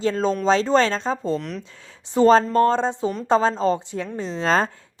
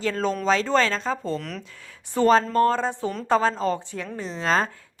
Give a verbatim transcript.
เย็นลงไว้ด้วยนะครับผมส่วนมรสุมตะวันออกเฉียงเหนือ